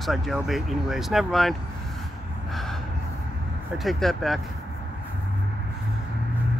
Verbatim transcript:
Side gel bait anyways. Never mind. I take that back.